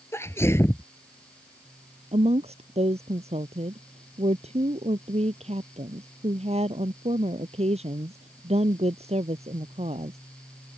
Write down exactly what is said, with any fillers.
Amongst those consulted were two or three captains who had on former occasions done good service in the cause.